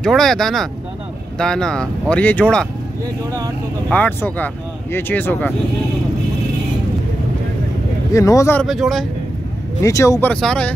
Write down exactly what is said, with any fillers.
जोड़ा या दाना? दाना दाना। और ये जोड़ा? ये जोड़ा आठ सौ का। आठ सौ का। ये छः सौ का। ये नौ हज़ार रुपये जोड़ा है। नीचे ऊपर सारा है।